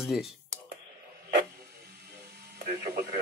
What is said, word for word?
здесь.